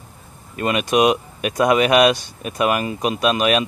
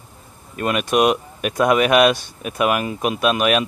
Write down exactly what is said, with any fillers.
Y bueno, esto, estas abejas estaban contando ahí antes